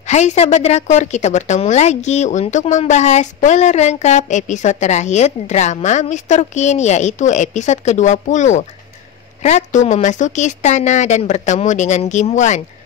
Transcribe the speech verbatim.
Hai sahabat drakor, kita bertemu lagi untuk membahas spoiler lengkap episode terakhir drama Mister Queen, yaitu episode ke dua puluh. Ratu memasuki istana dan bertemu dengan Gim Wan.